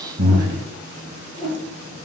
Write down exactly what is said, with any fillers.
(no speech)